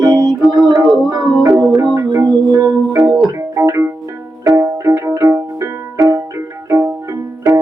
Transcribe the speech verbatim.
গো